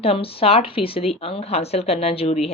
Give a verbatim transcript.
हम साठ फीसदी अंक हासिल करना जरूरी है।